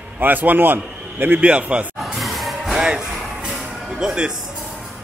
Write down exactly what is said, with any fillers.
Alright, it's one one. Let me be at first. Guys, we got this.